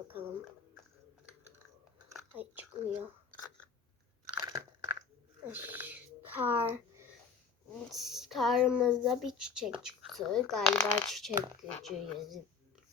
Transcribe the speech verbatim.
Bakalım. Ay çıkmıyor. Kar. Karımızda bir çiçek çıktı. Galiba çiçek gücü yazıp